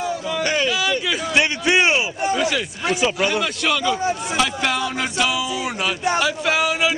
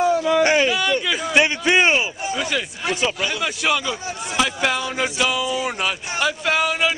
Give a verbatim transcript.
Hey, David Peel. What's up, brother? I found a donut. I found a